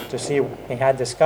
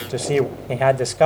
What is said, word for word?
to see he had discussed